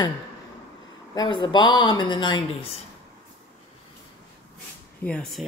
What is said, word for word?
That was the bomb in the nineties. Yes, yeah.